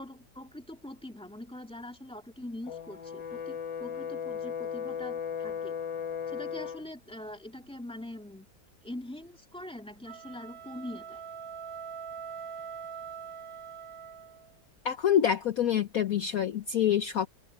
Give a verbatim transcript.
প্রকৃত প্রতিভা, মনে করো যারা আসলে অটোটিউন ইউজ করছে, প্রকৃত যে প্রতিভাটা থাকে সেটা কি আসলে এটাকে মানে এনহ্যান্স করে নাকি আসলে আরো কমিয়ে দেয়? এখন দেখো তুমি একটা বিষয় যে সব